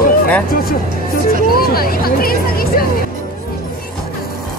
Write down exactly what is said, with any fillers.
ね。すごい。今検索したんで。